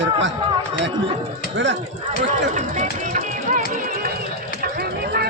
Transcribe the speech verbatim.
बेटा